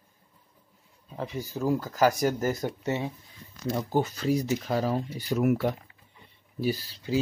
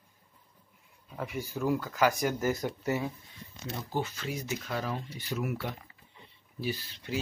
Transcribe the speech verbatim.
आप इस रूम का खासियत देख सकते हैं। मैं आपको फ्रिज दिखा रहा हूँ इस रूम का, जिस फ्रिज